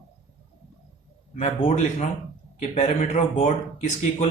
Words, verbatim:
मैं बोर्ड लिख रहा हूँ कि पैरामीटर ऑफ बोर्ड किसके इक्वल